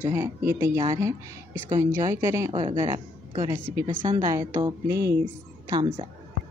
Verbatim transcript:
जो है ये तैयार है। इसको एंजॉय करें और अगर आपको रेसिपी पसंद आए तो प्लीज़ थम्स अप।